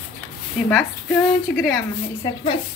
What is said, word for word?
Tem bastante grama. Isso aqui vai